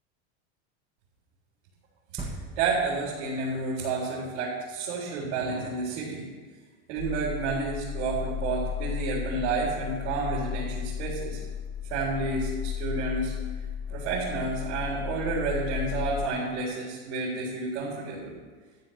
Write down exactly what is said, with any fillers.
That diversity in neighborhoods also reflects social balance in the city. Edinburgh manages to offer both busy urban life and calm residential spaces. Families, students, professionals, and older residents all find places where they feel comfortable.